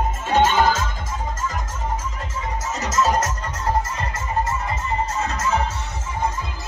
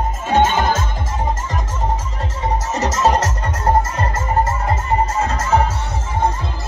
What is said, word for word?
(no speech)